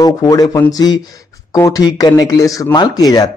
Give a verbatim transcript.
खोड़े फुंसी को ठीक करने के लिए इस्तेमाल किए जाते हैं।